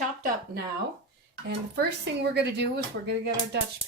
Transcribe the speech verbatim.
chopped up now. And the first thing we're going to do is we're going to get our Dutch